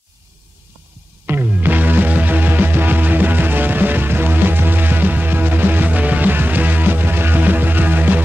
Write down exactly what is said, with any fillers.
(no speech)